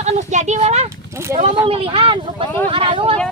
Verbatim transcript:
Kan jadi lah. Kalau mau milihan, lu penting aralus.